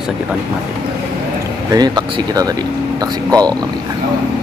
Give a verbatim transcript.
bisa kita nikmati. Dan ini taksi kita tadi, taksi call namanya.